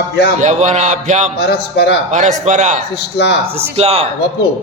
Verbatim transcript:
యవ్వనాభ్యాం పరస్పర పరస్పర శిష్లా శిష్లా వపు